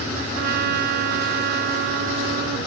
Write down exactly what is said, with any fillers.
(no speech)